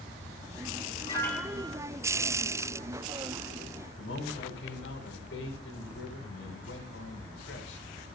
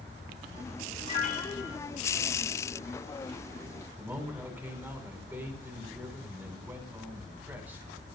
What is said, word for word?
The moment I came out, I bathed in his river and was wet on and pressed.